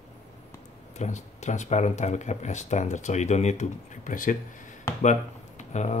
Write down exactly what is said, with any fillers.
trans transparent tile cap as standard, so you don't need to replace it. But uh,